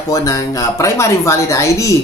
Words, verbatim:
po ng uh, primary valid I D.